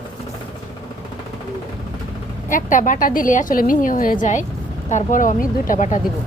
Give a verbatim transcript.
একটা বাটা দিলে আসলে মিহি হয়ে যায়, তারপরেও আমি দুইটা বাটা দিব।